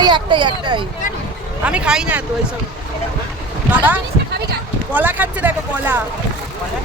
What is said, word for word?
একটাই একটাই আমি খাই না তো এইসব। দাদা কলা খাচ্ছে, দেখো কলা।